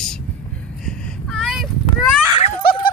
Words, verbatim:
I'm